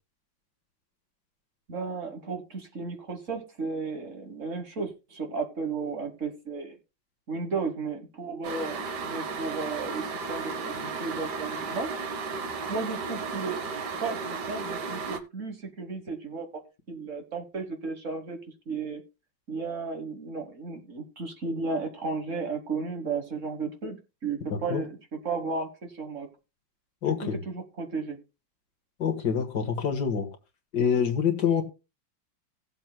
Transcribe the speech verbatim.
Ben, pour tout ce qui est Microsoft, c'est la même chose sur Apple ou un P C Windows, mais pour, euh, mais pour euh, le système d'exploitation Linux, moi je trouve qu'il est pas un peu plus sécurisé, tu vois, parce qu'il euh, t'empêche de télécharger tout ce qui est lien, non, tout ce qui est lien étranger, inconnu, ben, ce genre de truc, tu peux pas, D'accord. tu peux pas avoir accès sur Mac. Et Ok, tout est toujours protégé. ok, d'accord. Donc là, je vois. Et je voulais te,